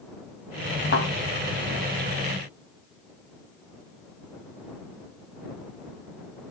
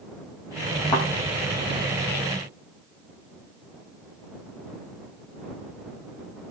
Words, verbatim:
(no speech)